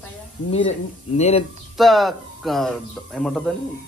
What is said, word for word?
మీరు నేను ఎంత ఏమంటుందని